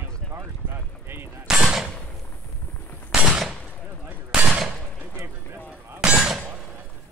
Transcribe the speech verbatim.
The car's about eighty-nine. I don't like it right now. They gave her